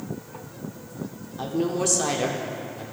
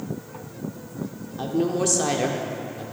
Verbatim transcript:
I have no more cider.